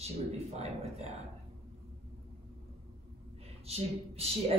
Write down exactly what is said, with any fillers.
she would be fine with that. She, she